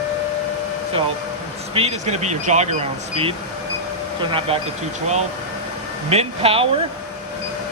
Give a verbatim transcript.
So speed is going to be your jog around speed. Turn that back to two twelve. Min power,